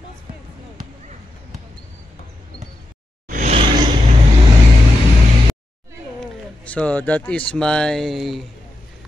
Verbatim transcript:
So that is my